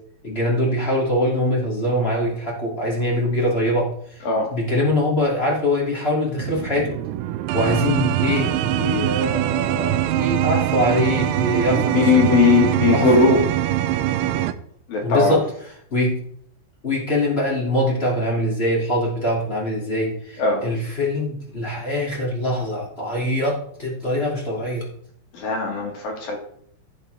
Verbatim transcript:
الجيران دول بيحاولوا طوال ان هم يهزروا معاه ويضحكوا، عايزين يعملوا جيره طيبه، اه بيتكلموا ان هم عارف اللي هو إيه، بيحاولوا يدخلوا في حياته وعايزين ايه ي- يتعرفوا عليه، ياخدوا بي بي بي- بيجروه للتعارف. بالظبط. وي- ويتكلم بقى الماضي بتاعه كان عامل ازاي، الحاضر بتاعه كان عامل ازاي. اه الفيلم لاخر لحظه عيطت بطريقه مش طبيعيه. لا انا ما اتفرجتش عليه.